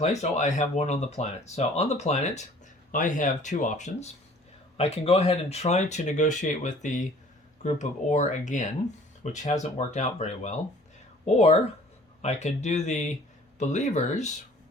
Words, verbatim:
place. Oh, I have one on the planet. So on the planet, I have two options. I can go ahead and try to negotiate with the group of ore again, which hasn't worked out very well. Or I can do the believers,